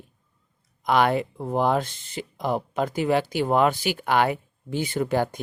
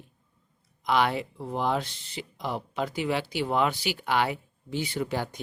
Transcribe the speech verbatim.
आय वार्षिक प्रति व्यक्ति वार्षिक आय बीस रुपया थी।